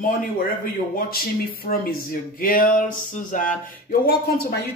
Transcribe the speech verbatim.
Morning, wherever you're watching me from, is your girl Suzanne. You're welcome to my YouTube